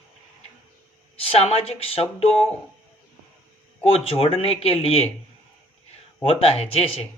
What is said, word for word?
सामाजिक शब्दों को जोड़ने के लिए होता है, जैसे